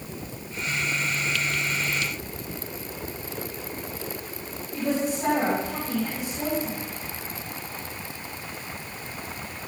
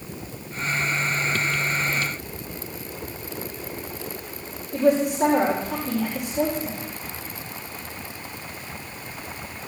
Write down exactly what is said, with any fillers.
It was the sparrow pecking at his sofa.